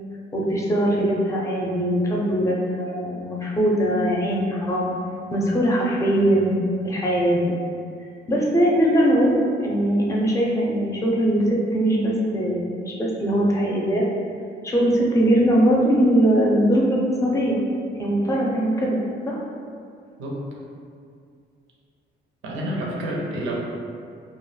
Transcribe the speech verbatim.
وبتشتغل في بيتها عادي، متربية في بيتها، ومفروضة يا عيني حرام، مسحولة حرفيًا في الحياة دي. بس نرجع نقول إني أنا شايفة إن شغل الست مش بس مش بس اللي هو تحقيق ذات. شغل الست بيرجع برضه لل- للظروف الاقتصادية. هي مضطرة تعمل كده، صح؟ بالظبط. بعدين على فكرة، لو